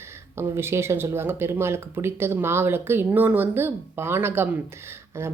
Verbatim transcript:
அவங்க விசேஷம் சொல்லுவாங்க. பெருமாளுக்கு பிடித்தது மாவிளக்கு. இன்னொன்று வந்து பானகம், அந்த